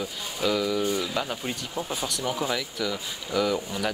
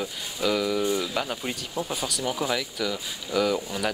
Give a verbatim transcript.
euh, bah, d'un politiquement pas forcément correct. Euh, on a